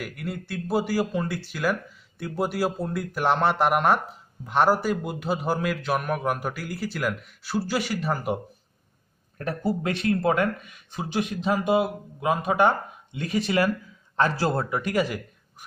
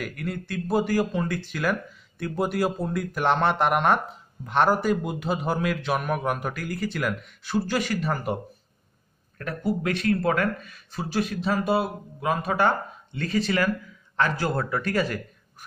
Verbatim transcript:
ইনি তিব্বতীয় পণ্ডিত ছিলেন। তিব্বতীয় পণ্ডিত লামা তারানাথ ভারতে বৌদ্ধ ধর্মের জন্ম গ্রন্থটি লিখেছিলেন। সূর্য সিদ্ধান্ত, এটা খুব বেশি ইম্পর্টেন্ট। সূর্য সিদ্ধান্ত গ্রন্থটা লিখেছিলেন আর্যভট্ট, ঠিক আছে।